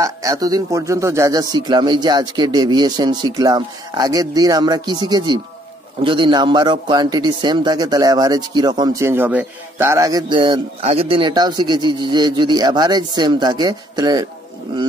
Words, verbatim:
এতদিন পর্যন্ত যা যা শিখলাম, এই যে আজকে ডেভিয়েশন শিখলাম, আগের দিন আমরা কি শিখেছি, যদি নাম্বার অফ কোয়ান্টিটি সেম থাকে তাহলে অ্যাভারেজ কি রকম চেঞ্জ হবে। তার আগের আগের দিন এটাও শিখেছি যে যদি অ্যাভারেজ সেম থাকে তাহলে